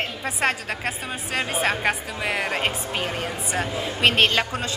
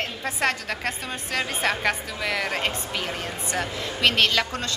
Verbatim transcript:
Il passaggio da customer service a customer experience, quindi la conoscenza